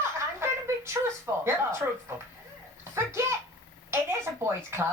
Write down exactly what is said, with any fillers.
I'm going to be truthful. Yeah, uh, truthful. Forget it is a boys' club.